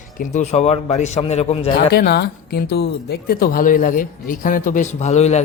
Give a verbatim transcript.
কিন্তু সবার বাড়ির সামনে এরকম জায়গা থাকে না, কিন্তু দেখতে তো ভালোই লাগে। এইখানে তো বেশ ভালোই লাগে।